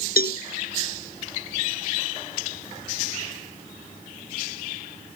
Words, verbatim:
(no speech)